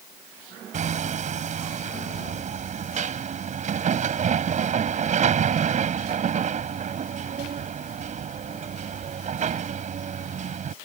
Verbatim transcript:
(no speech)